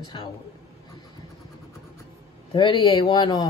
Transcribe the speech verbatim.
Towel. thirty-eight one off.